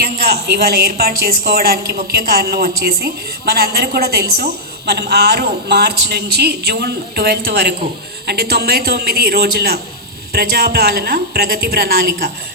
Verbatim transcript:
ముఖ్యంగా ఇవాళ ఏర్పాటు చేసుకోవడానికి ముఖ్య కారణం వచ్చేసి మనందరికీ కూడా తెలుసు, మనం ఆరు మార్చి నుంచి జూన్ ట్వెల్త్ వరకు అంటే తొంభై తొమ్మిది రోజుల ప్రజాపాలన ప్రగతి ప్రణాళిక